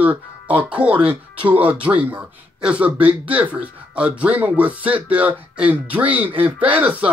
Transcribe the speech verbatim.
according to a dreamer. It's a big difference. A dreamer will sit there and dream and fantasize